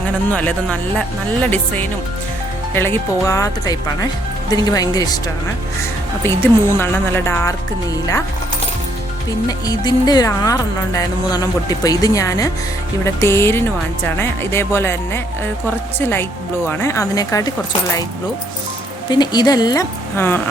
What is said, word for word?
അങ്ങനൊന്നും അല്ല, ഇത് നല്ല നല്ല ഡിസൈനും ഇളകി പോകാത്ത ടൈപ്പാണ്. ഇതെനിക്ക് ഭയങ്കര ഇഷ്ടമാണ്. അപ്പോൾ ഇത് മൂന്നെണ്ണം നല്ല ഡാർക്ക് നീല. പിന്നെ ഇതിൻ്റെ ഒരു ആറെണ്ണം ഉണ്ടായിരുന്നു, മൂന്നെണ്ണം പൊട്ടിപ്പോയി. ഇത് ഞാൻ ഇവിടെ തേരിന് വാങ്ങിച്ചാണ്. ഇതേപോലെ തന്നെ കുറച്ച് ലൈറ്റ് ബ്ലൂ ആണ്, അതിനെക്കാട്ടി കുറച്ചുകൂടി ലൈറ്റ് ബ്ലൂ. പിന്നെ ഇതെല്ലാം